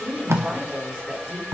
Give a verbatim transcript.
Three advisors that you